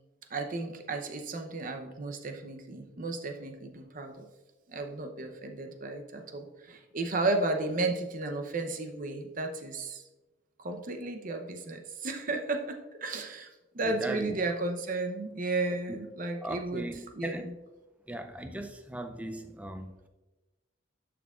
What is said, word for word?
I think as it's something I would most definitely, most definitely be proud of. I would not be offended by it at all. If, however, they meant it in an offensive way, that is completely their business. Yeah, That's really that their concern. Yeah, like it would. okay. Can Yeah. I, yeah, I just have this um